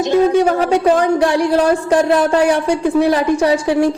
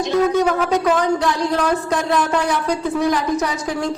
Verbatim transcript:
कि वहाँ पे कौन गाली गलौज कर रहा था या फिर किसने लाठीचार्ज करने की